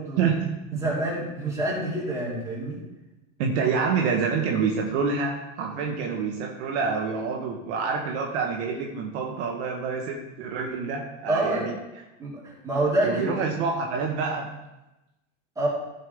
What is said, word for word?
زمان مش قد كده يعني فاهمني؟ أنت يا عم ده زمان كانوا بيسافروا لها حرفيًا، كانوا بيسافروا لها أو يقعدوا، وعارف اللي هو بتاع أنا جاي لِك من طنطا الله يالله يا ست الراجل ده آآ آه، يعني م ما هو ده كانوا بيروحوا كلمة يسمعوا حفلات بقى. آه.